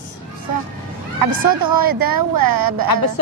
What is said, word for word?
صح. عبد السود هو ده وبقى عبد